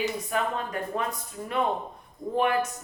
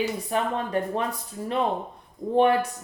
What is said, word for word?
someone that wants to know what